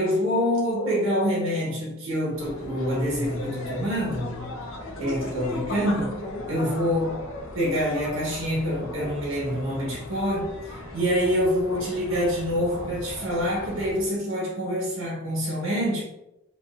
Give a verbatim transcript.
Eu vou pegar o remédio que eu tô, o adesivo que eu tô tomando, que eu tô aplicando, eu vou pegar ali a caixinha, que eu, eu não me lembro o nome de cor, e aí eu vou te ligar de novo para te falar que daí você pode conversar com o seu médico